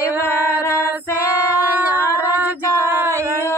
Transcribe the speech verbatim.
से